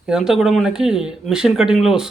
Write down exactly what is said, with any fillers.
ఇదంతా కూడా మనకి మిషన్ కటింగ్లో వస్తుంది.